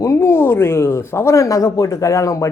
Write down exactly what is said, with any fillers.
முந்நூறு சவரன் நகை போட்டு கல்யாணம் பண்ணி